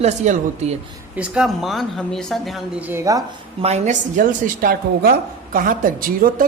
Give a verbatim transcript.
Plus यल होती है। इसका मान हमेशा ध्यान दीजिएगा माइनस यल से स्टार्ट होगा, कहाँ तक, जीरो तक।